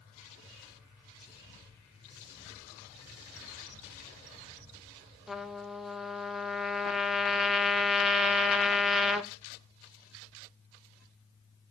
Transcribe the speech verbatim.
(no speech)